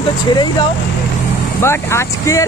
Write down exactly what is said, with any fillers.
তো ছেড়েই দাও, বাট আজকের